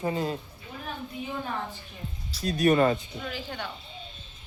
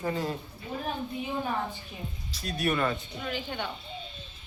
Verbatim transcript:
মানে বললাম দিও না আজকে। কি দিও না আজকে? রেখে দাও।